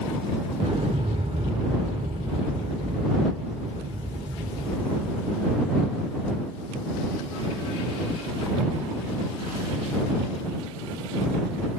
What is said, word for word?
(no speech)